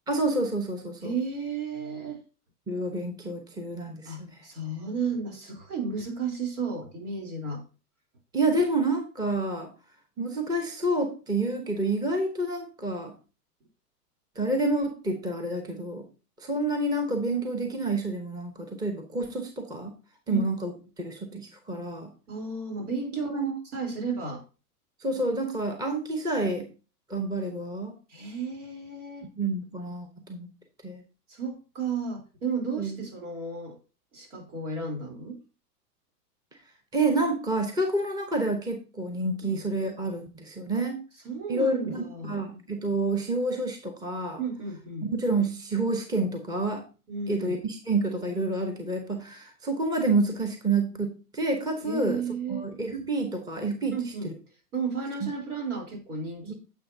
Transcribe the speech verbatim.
あ、そうそうそうそうそうそう。ええ。それを勉強中なんですよあ、ね。そうなんだ。すごい難しそう、イメージが。いや、でもなんか、難しそうって言うけど、意外となんか、誰でもって言ったらあれだけど、そんなになんか勉強できない人でもなんか、例えば高卒とかでうん。もなんか受ってる人って聞くから、ああ、まあ、勉強さえすれば。そうそう、なんか暗記さえ頑張ればへえ、いけるのかなと思ってて。そっか。でもどうしてその資格を選んだの？え、なんか、資格の中では結構人気それあるんですよね。そういろいろなんだ。なんか、えっと、司法書士とか、うんうんうん。もちろん司法試験とか、えっと、うん。医師免許とかいろいろあるけど、やっぱそこまで難しくなくって、かへつ、そえ。の エフピー とか エフピー っうんて知ってる？うん。うん、ファイナンシャルプランナーは結構人気。